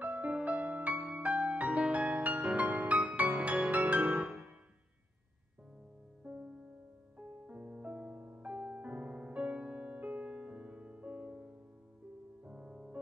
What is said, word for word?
(no speech)